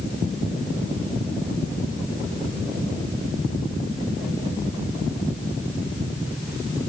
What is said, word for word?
(no speech)